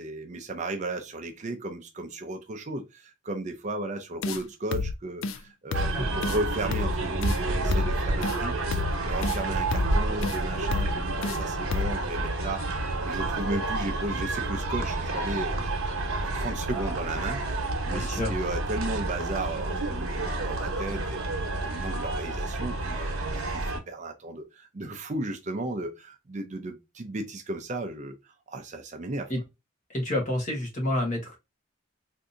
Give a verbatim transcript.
Et mais ça m'arrive, voilà, sur les clés comme s comme sur autre chose. Comme des fois, voilà, sur le rouleau de scotch que, heu, que pour refermer entre guillemets, je essaie de faire des trucs, de refermer un carton, des machins, et je me dis: «Ça c'est bon, je vais mettre là», et je trouve même plus, j'ai pas je sais que le scotch, j'en ai, heu, trente secondes dans la main, mais Bien c'est, sûr. heu, tellement de bazar, heu, entre guillemets, dans ma tête et et le manque d'organisation qui me qui me fait perdre un temps de de fou justement, de de de de petites bêtises comme ça, je ah ça ça m'énerve, quoi. Et et tu as pensé justement à mettre